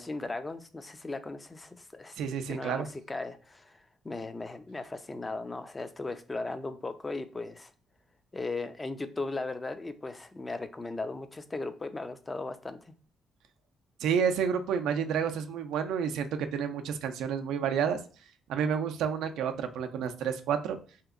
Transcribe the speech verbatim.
Imagine Dragons, no sé si la conoces, es, es- Sí, sí, sí, tiene una claro. música, eh, me, me, me ha fascinado, ¿no? O sea, estuve explorando un poco y pues eh, en YouTube, la verdad, y pues me ha recomendado mucho este grupo y me ha gustado bastante. Sí, ese grupo Imagine Dragons es muy bueno y siento que tiene muchas canciones muy variadas. A mí me gusta una que otra, por ejemplo unas tres, cuatro,